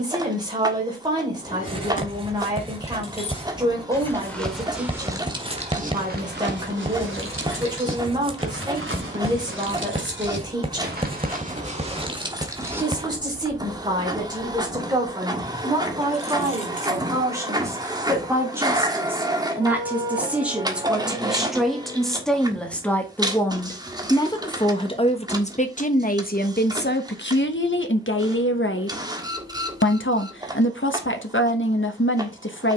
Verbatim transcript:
Consider Miss Harlow the finest type of young woman I have encountered during all my years of teaching, replied Miss Duncan warmly, which was a remarkable statement from this rather austere teacher. This was to signify that he was to govern not by violence or harshness, but by justice, and that his decisions were to be straight and stainless like the wand. Never before had Overton's big gymnasium been so peculiarly and gaily arrayed. Went on, and the prospect of earning enough money to defray